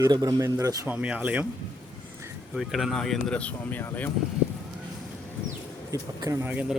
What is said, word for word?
వీరబ్రహ్మేంద్ర స్వామి ఆలయం, ఇక్కడ నాగేంద్ర స్వామి ఆలయం, ఈ పక్కన నాగేంద్ర